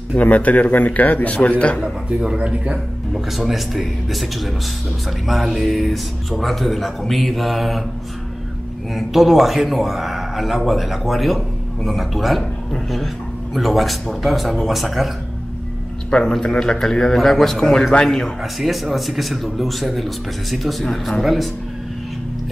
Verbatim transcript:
La materia orgánica disuelta. La materia, la materia orgánica, lo que son este, desechos de los, de los animales, sobrante de la comida, todo ajeno a, al agua del acuario, uno natural, uh-huh. lo va a exportar, o sea, lo va a sacar. Para mantener la calidad del para agua, es como el baño. Así es, así que es el W C de los pececitos y uh-huh. de los corales.